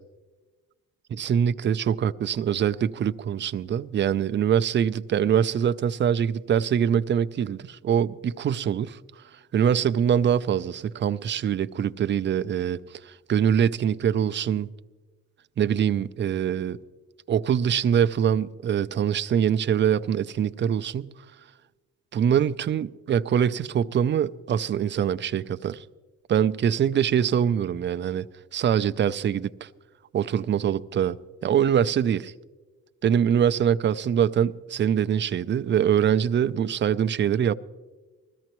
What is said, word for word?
Kesinlikle çok haklısın. Özellikle kulüp konusunda. Yani üniversiteye gidip, yani üniversite zaten sadece gidip derse girmek demek değildir. O bir kurs olur. Üniversite bundan daha fazlası. Kampüsüyle, kulüpleriyle, e, gönüllü etkinlikleri olsun. Ne bileyim, e, okul dışında yapılan, e, tanıştığın yeni çevreler yaptığın etkinlikler olsun. Bunların tüm ya, kolektif toplamı asıl insana bir şey katar. Ben kesinlikle şeyi savunmuyorum yani hani sadece derse gidip oturup not alıp da ya o üniversite değil. Benim üniversiteden kastım zaten senin dediğin şeydi ve öğrenci de bu saydığım şeyleri yap